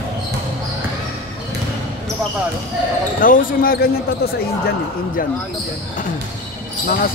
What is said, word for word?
Nauso yung mga ganyan tato sa Indian eh. Indian. Mga